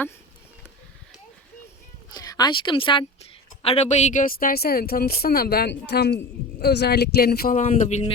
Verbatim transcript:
Aşkım sen arabayı göstersene, tanıtsana, ben tam özelliklerini falan da bilmiyorum.